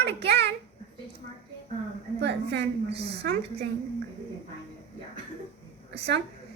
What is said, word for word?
Not again. But then something, some